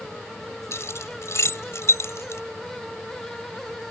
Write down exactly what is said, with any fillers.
(no speech)